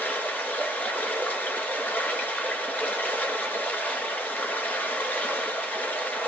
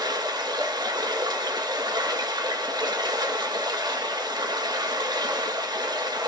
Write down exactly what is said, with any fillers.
(no speech)